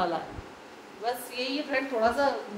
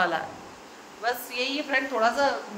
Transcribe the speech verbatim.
वाला। बस यही है फ्रेंड, थोड़ा सा